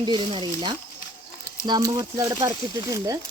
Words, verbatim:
വരുമെന്നറിയില്ല. ഇതാകുമ്പോൾ കുറച്ച് അവിടെ പറിച്ചിട്ടിട്ടുണ്ട്.